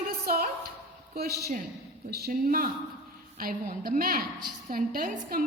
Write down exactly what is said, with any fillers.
the salt? Question. Question mark. I want the match. Sentence